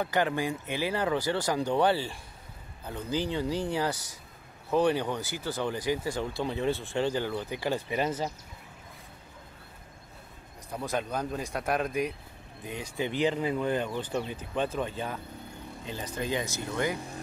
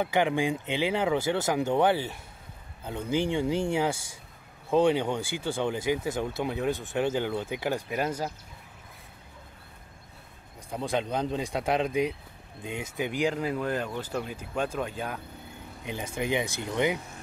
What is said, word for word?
Carmen Elena Rosero Sandoval, a los niños, niñas, jóvenes, jovencitos, adolescentes, adultos mayores, usuarios de la Ludoteca La Esperanza. La estamos saludando en esta tarde de este viernes nueve de agosto de dos mil veinticuatro allá en la Estrella de Siloé.